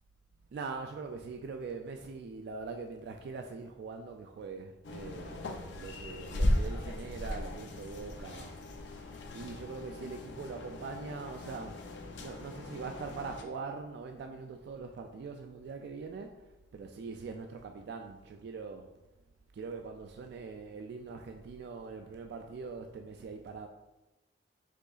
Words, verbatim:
No, yo creo que sí, creo que Messi, la verdad que mientras quiera seguir jugando, que juegue. Eh, lo, que, lo que él genera, lo que hizo Boca. Y yo creo que si el equipo lo acompaña, o sea, no, no sé si va a estar para jugar noventa minutos todos los partidos el mundial que viene, pero sí, sí es nuestro capitán. Yo quiero, quiero que cuando suene el himno argentino en el primer partido esté Messi ahí parado.